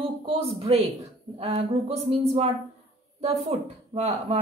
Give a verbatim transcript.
Glucose break. Uh, glucose means what? The food.